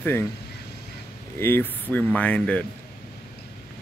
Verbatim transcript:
thing if we minded